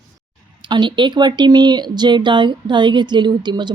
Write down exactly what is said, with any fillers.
आणि एक वाटी मी जे डाळ डाळ घेतलेली होती म्हणजे